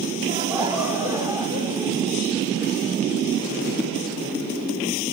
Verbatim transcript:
(no speech)